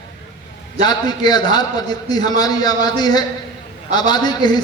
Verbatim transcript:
जाति के आधार पर जितनी हमारी आबादी है, आबादी के